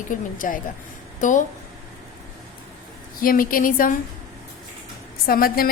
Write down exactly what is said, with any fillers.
मिल जाएगा। तो ये मैकेनिज्म समझने में